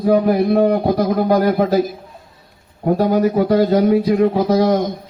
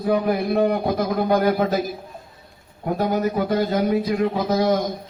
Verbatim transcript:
ఎన్నో కొత్త కుటుంబాలు ఏర్పడ్డాయి. కొంతమంది కొత్తగా జన్మించారు, కొత్తగా